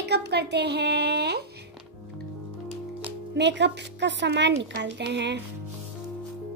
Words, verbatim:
Makeup करते हैं, makeup का सामान निकालते हैं।